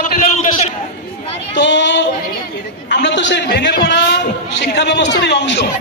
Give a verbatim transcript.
তো আমরা তো সেই ভেঙে পড়া শিক্ষা ব্যবস্থারই অংশ।